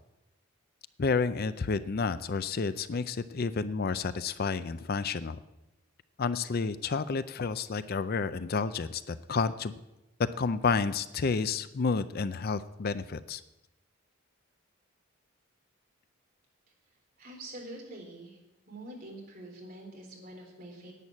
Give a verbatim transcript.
Pairing it with nuts or seeds makes it even more satisfying and functional. Honestly, chocolate feels like a rare indulgence that, contrib- that combines taste, mood, and health benefits. Absolutely. Mood improvement is one of my favorite.